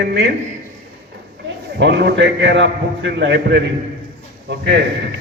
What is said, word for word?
means one who take care of books in library. Okay.